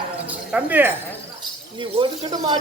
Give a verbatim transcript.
தம்பி நீ ஒதுக்கிட்டு